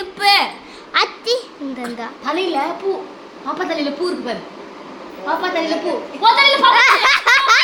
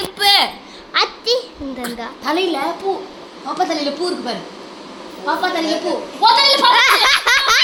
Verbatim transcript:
அத்தி இந்தா தலையில பூ பாப்பா தலையில பூ இருக்கு பாரு பாப்பா தலையில பூ போ தலையில பாப்பா